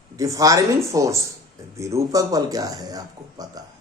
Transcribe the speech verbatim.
Deforming force, Virupaka बल क्या है आपको पता है।